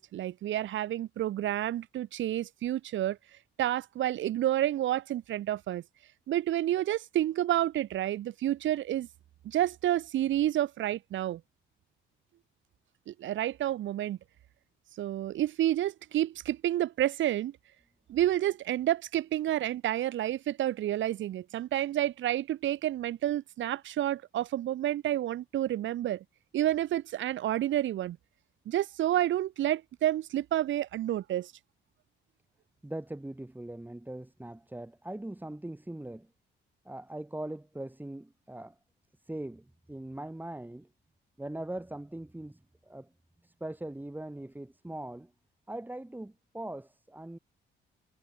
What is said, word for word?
Like we are having programmed to chase future task while ignoring what's in front of us. But when you just think about it, right, the future is just a series of right now, right now moment. So if we just keep skipping the present, we will just end up skipping our entire life without realizing it. Sometimes I try to take a mental snapshot of a moment I want to remember, even if it's an ordinary one, just so I don't let them slip away unnoticed. That's a beautiful a mental Snapchat. I do something similar. Uh, I call it pressing uh, save in my mind. Whenever something feels uh, special, even if it's small, I try to pause and